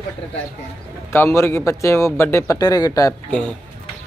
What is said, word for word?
पटरे टाइप के हैं। कामोर के बच्चे वो बड़े पटेरे के टाइप के हैं।